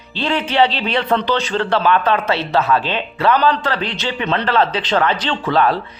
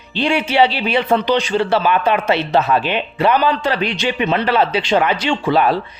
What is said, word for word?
ಈ ರೀತಿಯಾಗಿ B L Santosh ವಿರುದ್ಧ ಮಾತಾಡ್ತಾ ಇದ್ದ ಹಾಗೆ ಗ್ರಾಮಾಂತರ ಬಿಜೆಪಿ ಮಂಡಲ ಅಧ್ಯಕ್ಷ ರಾಜೀವ್ ಕುಲಾಲ್